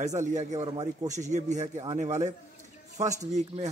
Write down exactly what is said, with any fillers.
जायजा लिया गया और हमारी कोशिश ये भी है कि आने वाले फर्स्ट वीक में